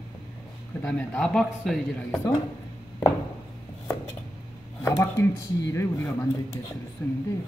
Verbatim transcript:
그 다음에 나박설이라고 해서 나박김치를 우리가 만들 때 들을 쓰는데